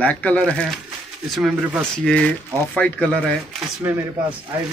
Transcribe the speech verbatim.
black colour है, इसमें मेरे पास ये ऑफ वाइट कलर है, इसमें मेरे पास आई